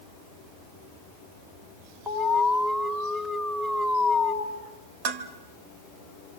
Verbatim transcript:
(no speech)